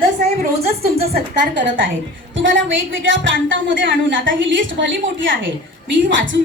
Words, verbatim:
साहेब रोजच तुमचा सत्कार करत आहेत. तुम्हाला वेगवेगळ्या प्रांतांमध्ये आणून आता ही लिस्ट भली मोठी आहे, मी वाचून